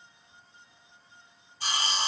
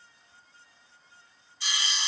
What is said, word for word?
(no speech)